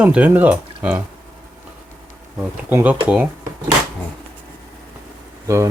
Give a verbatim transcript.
하면 됩니다. 어. 어, 뚜껑 닫고 어.